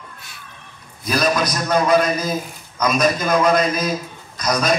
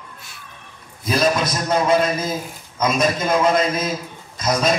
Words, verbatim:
जिल्हा परिषदला उभा राहिले, आमदारकीला उभा राहिले, खासदार